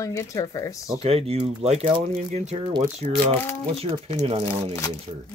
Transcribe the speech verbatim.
Allen Ginter first. Okay, do you like Allen Ginter? What's your uh, um, what's your opinion on Allen Ginter?